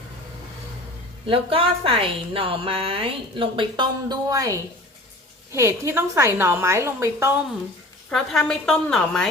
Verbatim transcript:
แล้วก็ใส่หน่อไม้ลงไปต้มด้วยเหตุที่ต้องใส่หน่อไม้ลงไปต้มเพราะถ้าไม่ต้มหน่อไม้